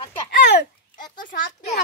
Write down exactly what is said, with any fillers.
এত সাত